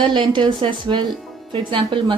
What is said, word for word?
lentils as well. For example,